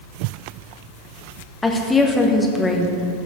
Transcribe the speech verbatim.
I fear for his brain.